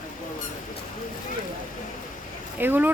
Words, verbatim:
এগুলোর